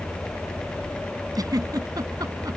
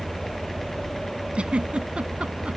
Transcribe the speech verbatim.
(no speech)